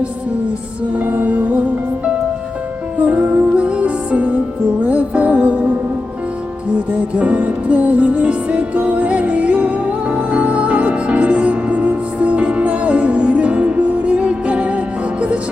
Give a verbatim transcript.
수 있어요. Always and forever 그대 곁에 있을 거예요. 그대 부를 소리 나의 이름 부를 때